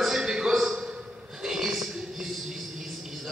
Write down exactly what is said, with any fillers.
Because he's, he's, he's, he's